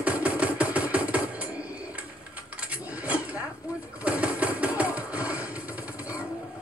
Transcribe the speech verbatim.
That was close.